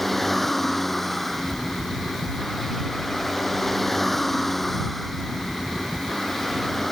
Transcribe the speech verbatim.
(no speech)